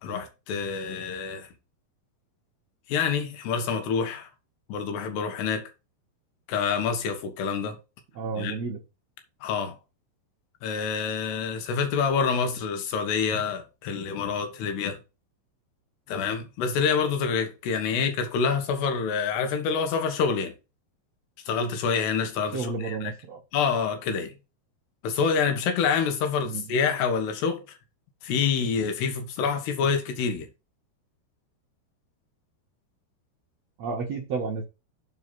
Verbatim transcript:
رحت آه، يعني مرسى مطروح، برضو بحب اروح هناك كمصيف والكلام ده. اه جميلة. اه آه، سافرت بقى بره مصر، السعودية، الامارات، ليبيا. تمام، بس ليا برضو تج- يعني ايه، كانت كلها سفر، آه، عارف انت اللي هو سفر شغل يعني. اشتغلت شوية هنا، اشتغلت شغل شوية بره مصر هناك. اه. اه اه كده يعني. بس هو يعني بشكل عام السفر مم. سياحة ولا شغل، في في في- بصراحة في فوائد كتير يعني. اه اكيد طبعا.